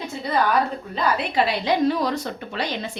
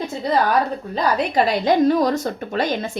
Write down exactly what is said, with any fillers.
வச்சிருக்கிறது ஆறுறதுக்குள்ளே அதே கடாயில் இன்னும் ஒரு சொட்டு போல் எண்ணெய்